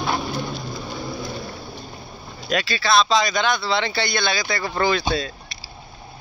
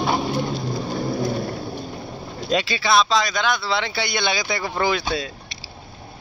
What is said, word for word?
एक कहाँ पाक दरा तुम्हारे कई ये लगते को प्रोजते